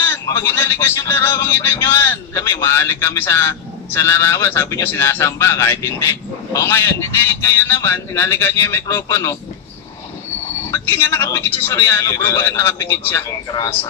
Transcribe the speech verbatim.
Pag inalikas yung larawang inanyuan, kami, mahalik kami sa sa larawan, sabi nyo sinasamba kahit hindi. O ngayon, hindi kayo naman, inalikan nyo yung mikropono. Ba't ganyan nakapikit si Soriano, bro? Bakit nakapikit siya?